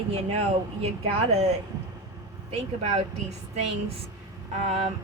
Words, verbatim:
You know, you gotta think about these things um,